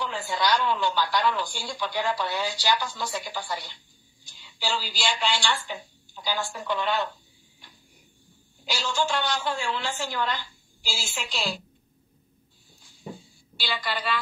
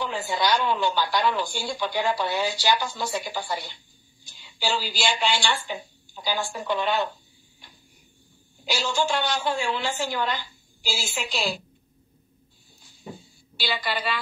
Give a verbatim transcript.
lo encerraron, lo mataron los indios porque era por allá de Chiapas, no sé qué pasaría. Pero vivía acá en Aspen, acá en Aspen, Colorado. El otro trabajo de una señora que dice que y la carga